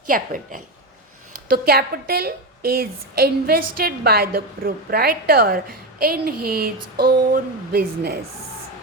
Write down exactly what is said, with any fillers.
capital. So capital is invested by the proprietor in his own business.